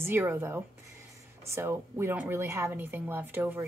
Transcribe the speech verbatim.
zero though, so we don't really have anything left over